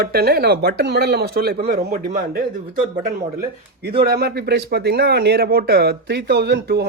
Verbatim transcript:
Button நம்ம button model நம்ம ஸ்டோரில் எப்பவுமே ரொம்ப டிமாண்டு. இது வித்தவுட் பட்டன் மாடல். இதோட எம்ஆர்பி பிரைஸ் பார்த்தீங்கன்னா near about three thousand two